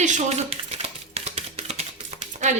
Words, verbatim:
les choses. Allez.